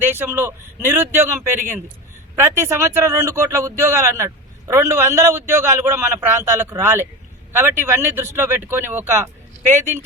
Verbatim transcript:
దేశంలో నిరుద్యోగం పెరిగింది. ప్రతి సంవత్సరం రెండు కోట్ల ఉద్యోగాలు అన్నాడు, రెండు వందల ఉద్యోగాలు కూడా మన ప్రాంతాలకు రాలే. కాబట్టి ఇవన్నీ దృష్టిలో పెట్టుకొని ఒక పేదింటి